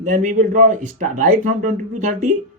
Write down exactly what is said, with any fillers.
then we will draw start right from twenty to thirty.